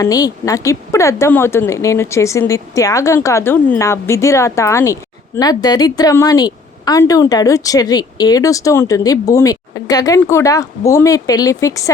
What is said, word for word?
అని నాకు ఇప్పుడు అర్థమవుతుంది. నేను చేసింది త్యాగం కాదు, నా విధిరాత అని, నా దరిద్రం అని అంటూ ఉంటాడు చెర్రీ. ఏడుస్తూ ఉంటుంది భూమి. గగన్ కూడా భూమి పెళ్లి ఫిక్స్